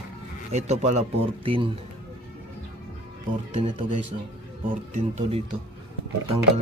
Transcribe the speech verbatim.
Ito pala fourteen. fourteen ito guys, oh. fourteen to dito. Patanggal